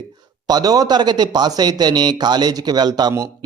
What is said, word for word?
పదో తరగతి పాస్ అయితేనే కాలేజీకి వెళ్తాము,